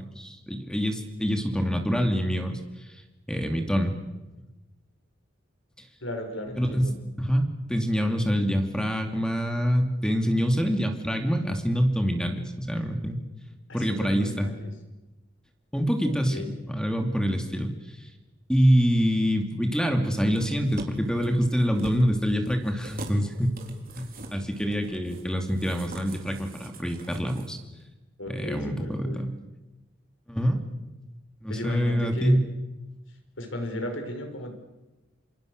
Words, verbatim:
pues, ella es, ella es su tono natural y el mío es eh, mi tono. Claro, claro, Pero te, ens- entiendo. ajá, te enseñaban a usar el diafragma, te enseñó a usar el diafragma haciendo abdominales, o sea, me imagino. Porque por Haciendo ahí está. abdominales. Un poquito Ok. así, algo por el estilo. Y, y claro, pues ahí lo sientes, porque te duele justo en el abdomen donde está el diafragma. Entonces, así quería que, que lo sintiéramos, ¿no? El diafragma para proyectar la voz. Ok, Eh, un súper poco de todo. cool. Ajá. No Pues sé, imagínate a ti. que, pues cuando yo era pequeño, como